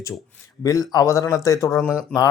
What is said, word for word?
bill അവതരണത്തെ തുടർന്ന്